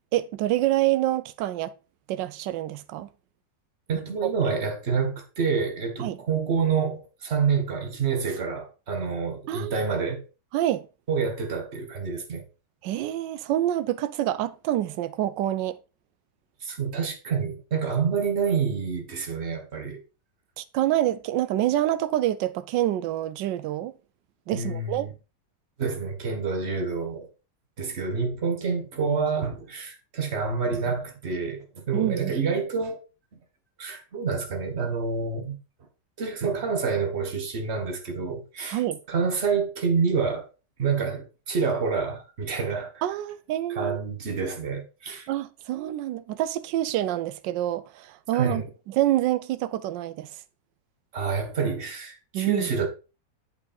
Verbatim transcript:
え、どれぐらいの期間やってらっしゃるんですか？えっと、今はやってなくて、えっと、はい。高校のさんねんかん、いちねん生から、あの、引退あ、まではい。をやってたっていう感じですね。えー、そんな部活があったんですね、高校に。そう、確かに、なんかあんまりないですよね、やっぱり。聞かないで、きなんかメジャーなところで言うとやっぱ剣道、柔道うですもんね。ん。そうですね、剣道、柔道ですけど、日本拳法は確かにあんまりなくて、でも、うんなんか意うん。外と、どうなんですかね、あの、私はその関西の方出身なんですけど、はい。関西圏には、なんか、ちらほら、みたいなあー、えー、感じですね。あ、そうなんだ。私、九州なんですけど、あー、はい。全然聞いたことないです。ああ、やっぱり、うん。九州だ。